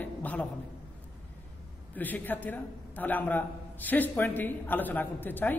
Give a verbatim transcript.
ভালো হবে। প্রিয় শিক্ষার্থীরা, তাহলে আমরা শেষ পয়েন্টটি আলোচনা করতে চাই।